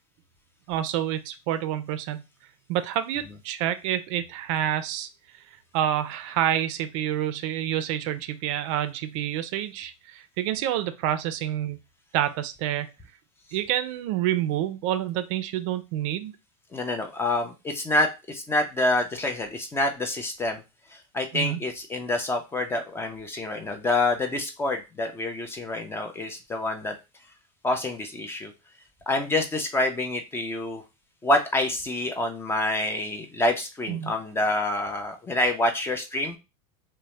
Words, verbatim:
Also, it's forty-one percent. But have you Mhm. checked if it has uh, high C P U us- usage or G P, uh, G P U usage? You can see all the processing datas there. You can remove all of the things you don't need. No, no, no. Um, it's not. It's not the. Just like I said, it's not the system. I think Mhm. it's in the software that I'm using right now. The the Discord that we're using right now is the one that causing this issue. I'm just describing it to you what I see on my live screen Mhm. on the when I watch your stream.